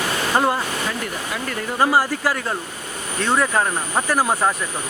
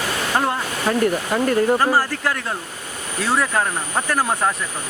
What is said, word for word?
ಅಲ್ವಾ? ಖಂಡಿತ ಖಂಡಿತ ಇದು ನಮ್ಮ ಅಧಿಕಾರಿಗಳು ಇವರೇ ಕಾರಣ, ಮತ್ತೆ ನಮ್ಮ ಶಾಸಕರು.